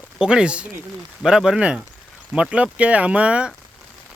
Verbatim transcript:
ઓગણીસ બરાબર ને? મતલબ કે આમાં